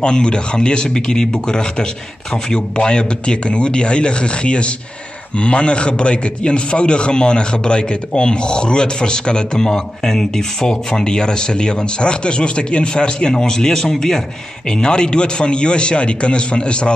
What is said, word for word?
aanmoedig. Gaan lees 'n bietjie die boek Rigters. Dit gaan vir jou baie beteken hoe die Heilige Gees manne gebruik het, eenvoudige manne gebruik het om groot verskille te maak in die volk van die Here se lewens. Rigters hoofstuk een vers een, ons lees hom weer. En na die dood van Josia, die kinders van Israel